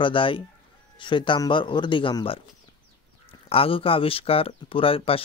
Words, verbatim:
प्रदाय, श्वेतांबर और दिगंबर। आग का आविष्कार पूरा